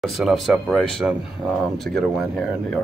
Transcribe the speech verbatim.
It's enough separation um, to get a win here in New York.